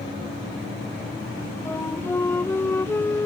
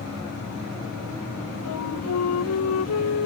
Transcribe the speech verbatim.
(no speech)